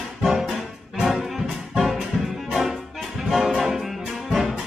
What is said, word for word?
(no speech)